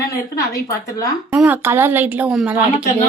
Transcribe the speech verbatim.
இருக்குன்னு அதையும் பாத்துடலாம். கலர் லைட்ல உன் மேல